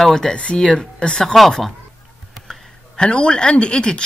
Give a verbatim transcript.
وتأثير الثقافة. هنقول and it